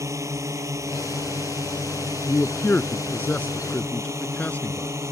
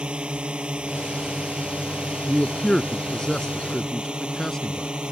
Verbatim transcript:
You appear to possess the privilege of the casting button.